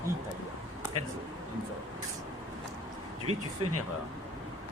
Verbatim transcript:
Italien. Enzo. Enzo. Lui, tu fais une erreur.